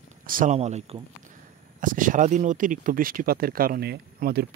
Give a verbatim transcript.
আসসালামু আলাইকুম। আজকে সারাদিন অতিরিক্ত বৃষ্টিপাতের কারণে আমাদের